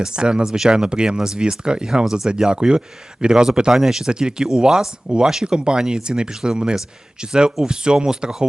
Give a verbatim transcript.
Це так. Надзвичайно приємна звістка, я вам за це дякую. Відразу питання, чи це тільки у вас, у вашій компанії ціни пішли вниз, чи це у всьому страховому